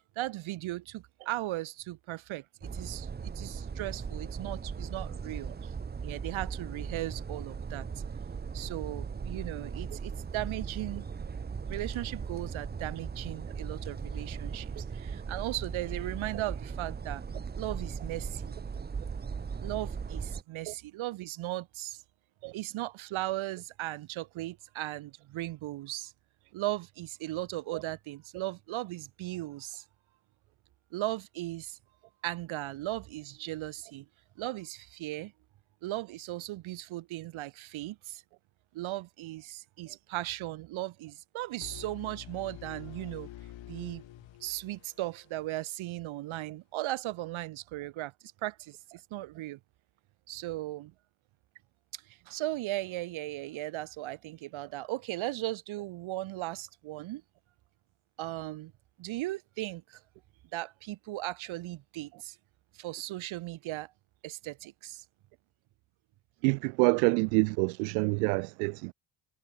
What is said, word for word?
That video took hours to perfect. It is it is stressful. It's not it's not real. Yeah, they had to rehearse all of that. So, you know, it's it's damaging. Relationship goals are damaging a lot of relationships. And also there's a reminder of the fact that love is messy. Love is messy. Love is not it's not flowers and chocolates and rainbows. Love is a lot of other things. Love love is bills. Love is anger. Love is jealousy. Love is fear. Love is also beautiful things like faith. Love is is passion. Love is love is so much more than, you know, the sweet stuff that we are seeing online. All that stuff online is choreographed. It's practiced. It's not real. So so yeah, yeah, yeah, yeah, yeah. That's what I think about that. Okay, let's just do one last one. Um, do you think that people actually date for social media aesthetics? If people actually date for social media aesthetic,